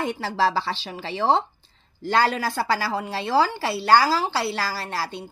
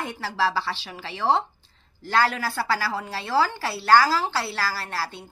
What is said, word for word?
kahit nagbabakasyon kayo. Lalo na sa panahon ngayon, kailangan-kailangan natin